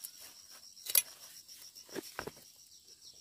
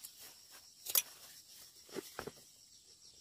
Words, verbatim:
(no speech)